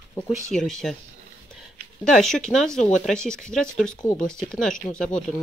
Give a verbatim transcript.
Фокусируйся. Да, щеки на азот, Российской Федерации, Тульской области. Это наш, ну, завод, он